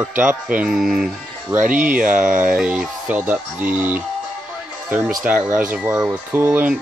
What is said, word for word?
Worked up and ready. I filled up the thermostat reservoir with coolant.